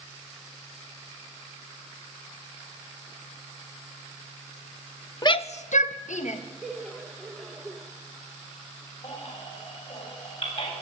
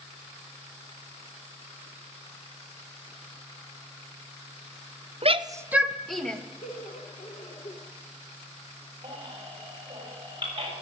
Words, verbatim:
Mister Peanut.